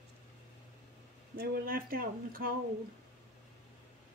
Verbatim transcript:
They were left out in the cold.